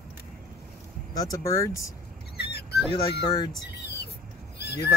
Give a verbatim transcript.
Lots of birds? You like birds? Give up.